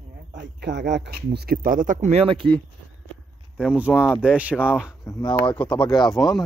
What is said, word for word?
É. Ai, caraca, mosquitada tá comendo aqui. Temos uma dash lá na hora que eu tava gravando.